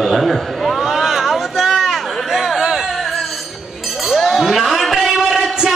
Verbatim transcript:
ನಾಟ